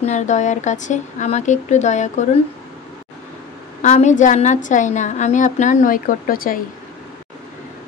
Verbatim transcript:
আপনার দয়ার কাছে আমাকে একটু দয়া করুন। আমি জান্নাত চাই না, আমি আপনার নৈকট্য চাই।